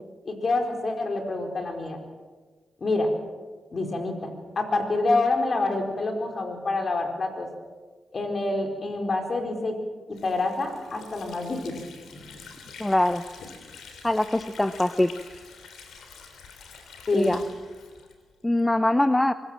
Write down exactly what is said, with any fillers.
¿Y qué vas a hacer?, le pregunta la amiga. Mira, dice Anita, a partir de ahora me lavaré el pelo con jabón para lavar platos. En el envase dice quita grasa hasta la más difícil. Claro, a la cosa tan fácil. Sí. Mira, mamá, mamá,